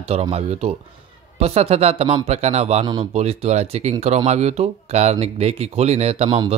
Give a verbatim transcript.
કરવામાં આવ્યું હતું। પસાર થતા તમામ પ્રકારના વાહનોનું પોલીસ દ્વારા ચેકિંગ કરવામાં આવ્યું હતું। કારની ડેકી ખોલીને તમામ